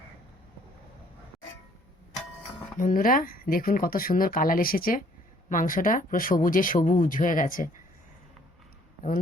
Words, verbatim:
বন্ধুরা দেখুন কত সুন্দর কালার এসেছে, মাংসটা পুরো সবুজে সবুজ হয়ে গেছে।